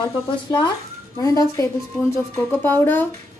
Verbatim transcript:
all-purpose flour, one and a half tablespoons of cocoa powder,